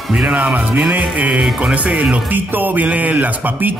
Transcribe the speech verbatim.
Mira nada más, viene eh, con ese lotito, viene las papitas.